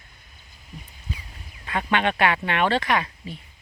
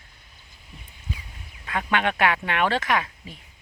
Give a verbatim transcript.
ผักมักอากาศหนาวเด้อค่ะนี่